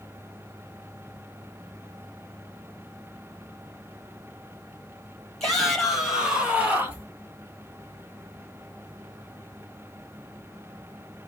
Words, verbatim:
(no speech)